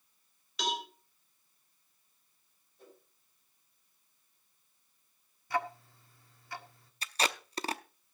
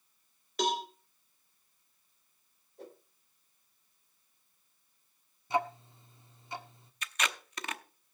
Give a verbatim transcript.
(no speech)